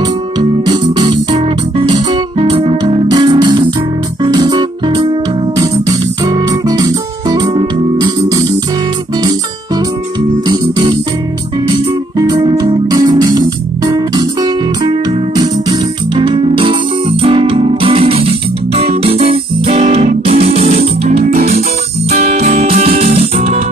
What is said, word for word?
(no speech)